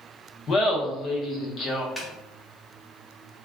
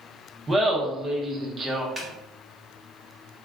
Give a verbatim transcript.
Well, ladies and gentlemen,